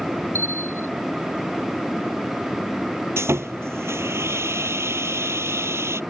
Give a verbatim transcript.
(no speech)